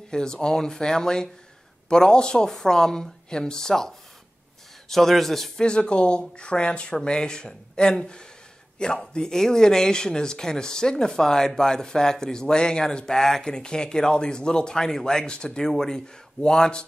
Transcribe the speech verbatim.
his own family, but also from himself. So there's this physical transformation. And, you know, the alienation is kind of signified by the fact that he's laying on his back and he can't get all these little tiny legs to do what he wants